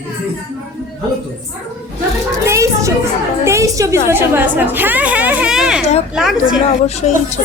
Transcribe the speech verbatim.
তেইশ চব্বিশ বছর বয়স লাগছে। হ্যাঁ হ্যাঁ হ্যাঁ লাগছে অবশ্যই।